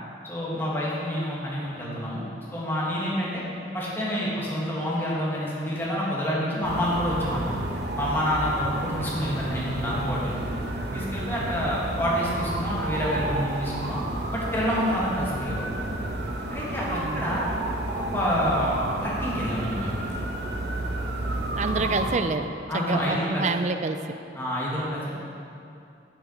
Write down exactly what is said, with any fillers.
So, మా wife, నేను హనీమూన్‌కెళ్తున్నాము. So, మా నేనేంటంటే ఫస్ట్ టైమే అసలు ఇంత లాంగ్‌గెళ్దాం అనేసి గుడికెళ్ళాలని మొదలటి నుంచి మా అమ్మాని కూడా వచ్చామనమాట. మా అమ్మ, నాన్నను కూడా తీసుకొనెళ్ళాను నేను నాతో పాటు. తీసుకెళ్ళిపోయి అక్కడ కాటేజ్ తీసుకున్నాం. అక్కడ వేరే వేరే రూమ్ తీసుకున్నాం. బట్ తిరగడం మాత్రం అందరం కలిసి తిరిగాం. అయితే అక్కడ ఇక్కడ ఒక ట్రెక్కింగ్‌కెళ్ళామండి మేము. అందరూ కలిసి ఎళ్లారు. చక్కగా ఫ్యామిలీ కలిసి. ఆ! ఐదుగురం కలిసి